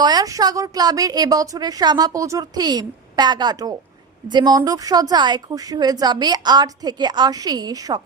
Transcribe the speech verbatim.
দয়ার সাগর ক্লাবের এবছরের শ্যামা পুজোর থিম প্যাগাটো, যে মণ্ডপ সজ্জায় খুশি হয়ে যাবে আট থেকে আশি শখ।